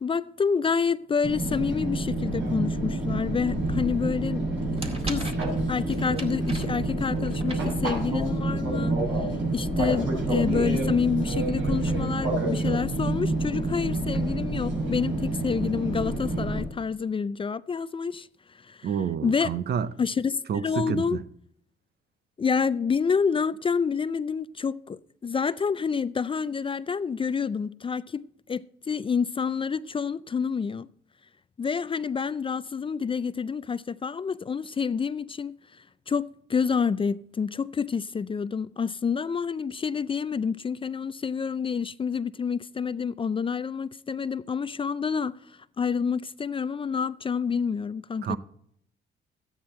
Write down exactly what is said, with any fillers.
Baktım gayet böyle samimi bir şekilde konuşmuşlar ve hani böyle kız erkek arkadaş erkek arkadaşım işte sevgilin var mı? İşte e, böyle samimi bir şekilde konuşmalar bir şeyler sormuş. Çocuk hayır sevgilim yok. Benim tek sevgilim Galatasaray tarzı bir cevap yazmış. Oo Ve kanka aşırı çok sinir sıkıntı. oldum. Ya bilmiyorum ne yapacağımı bilemedim. Çok zaten hani daha öncelerden görüyordum. Takip ettiği insanları çoğunu tanımıyor. Ve hani ben rahatsızlığımı dile getirdim kaç defa ama onu sevdiğim için çok göz ardı ettim. Çok kötü hissediyordum aslında ama hani bir şey de diyemedim. Çünkü hani onu seviyorum diye ilişkimizi bitirmek istemedim. Ondan ayrılmak istemedim ama şu anda da ayrılmak istemiyorum ama ne yapacağımı bilmiyorum kanka. Kan